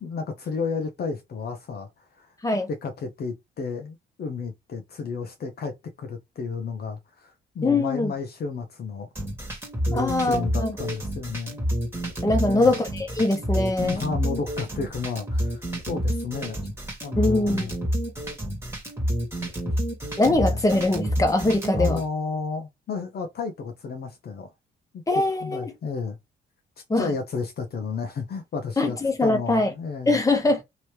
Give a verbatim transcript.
なんか釣りをやりたい人は朝はい。出かけて行って、海行って釣りをして帰ってくるっていうのが、うもう毎、ん。毎週末のルーティンだったんあですよね。あ、なんかのどかでいいですね。まあ、のどかっていうか、まあ、そうですね。あうの、ん。何が釣れるんですか、アフリカあでは。の、あ、タイとか釣れましたよ。えちょっと、えええ、ちっちゃいわ、やつでしたけどね。私あ、が釣っ小さたのは。なタイ。ええ